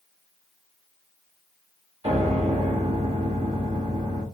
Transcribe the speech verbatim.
(no speech)